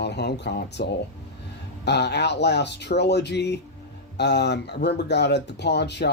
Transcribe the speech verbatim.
on home console. Uh, Outlast Trilogy. Um, I remember got it at the pawn shop.